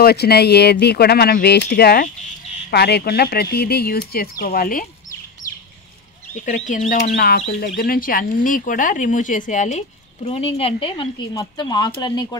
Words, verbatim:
వచ్చిన ఏది కూడా మనం వేస్ట్గా పారేయకుండా ప్రతిదీ యూజ్ చేసుకోవాలి. ఇక్కడ కింద ఉన్న ఆకుల దగ్గర నుంచి అన్నీ కూడా రిమూవ్ చేసేయాలి. ప్రూనింగ్ అంటే మనకి మొత్తం ఆకులన్నీ కూడా